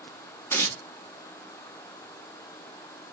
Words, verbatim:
(no speech)